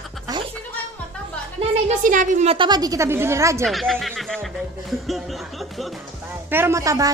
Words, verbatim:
Ay? Sino kayong mataba? Nanay niyo sinabi mo mataba, di kita bibili radyo. Pero mataba